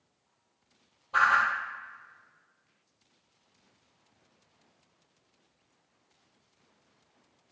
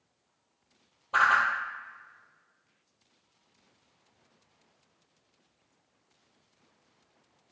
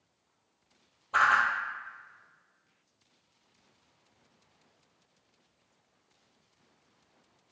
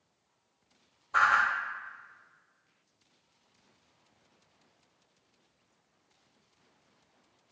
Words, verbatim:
(no speech)